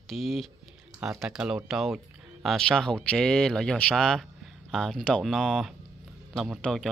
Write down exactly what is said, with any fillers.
tí à ta cả lỗ trâu à sa hậu chế là do sa à trậu no là một trâu cho